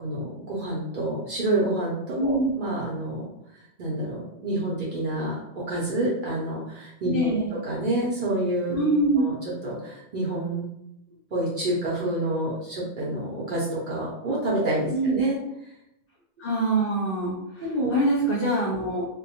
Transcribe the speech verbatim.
このご飯と白いご飯と、うん。まあ、あの、なんだろう、日本的なおかず、あの、煮物ええ。とかね、そういううん。のちょっと日本っぽい中華風のしょあの、おかずとかを食べたいんでうん。すよね。ああ、でもあれですか、じゃあ、あの